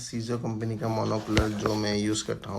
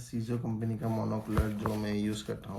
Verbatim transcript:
सीजो company का monocular जो मैं यूज़ करता हूँ।